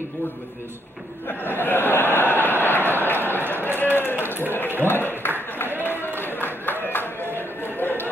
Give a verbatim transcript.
bored with this. What?